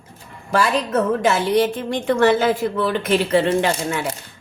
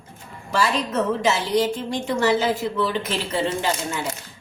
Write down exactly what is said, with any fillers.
बारीक गहू डाळी याची मी तुम्हाला अशी गोड खीर करून दाखवणार आहे.